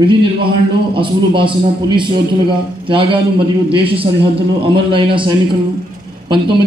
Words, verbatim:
విధి నిర్వహణలో అసువులు బాసిన పోలీసు యోధులుగా త్యాగాలు మరియు దేశ సరిహద్దులు అమరులైన సైనికులు పంతొమ్మిది